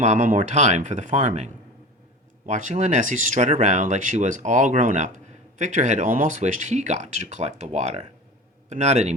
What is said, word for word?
Mama more time for the farming. Watching Lynessie strut around like she was all grown up, Victor had almost wished he got to collect the water. But not anymore.